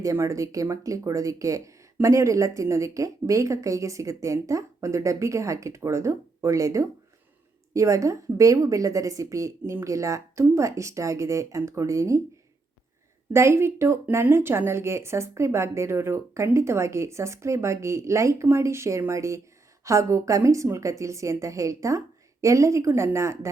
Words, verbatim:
ನೈವೇದ್ಯ ಮಾಡೋದಕ್ಕೆ, ಮಕ್ಕಳಿಗೆ ಕೊಡೋದಕ್ಕೆ, ಮನೆಯವರೆಲ್ಲ ತಿನ್ನೋದಕ್ಕೆ ಬೇಗ ಕೈಗೆ ಸಿಗುತ್ತೆ ಅಂತ ಒಂದು ಡಬ್ಬಿಗೆ ಹಾಕಿಟ್ಕೊಳ್ಳೋದು ಒಳ್ಳೆಯದು. ಇವಾಗ ಬೇವು ಬೆಲ್ಲದ ರೆಸಿಪಿ ನಿಮಗೆಲ್ಲ ತುಂಬ ಇಷ್ಟ ಆಗಿದೆ ಅಂದ್ಕೊಂಡಿದ್ದೀನಿ. ದಯವಿಟ್ಟು ನನ್ನ ಚಾನಲ್ಗೆ ಸಬ್ಸ್ಕ್ರೈಬ್ ಆಗದೇ ಇರೋರು ಖಂಡಿತವಾಗಿ ಸಬ್ಸ್ಕ್ರೈಬ್ ಆಗಿ, ಲೈಕ್ ಮಾಡಿ, ಶೇರ್ ಮಾಡಿ ಹಾಗೂ ಕಮೆಂಟ್ಸ್ ಮೂಲಕ ತಿಳಿಸಿ ಅಂತ ಹೇಳ್ತಾ ಎಲ್ಲರಿಗೂ ನನ್ನ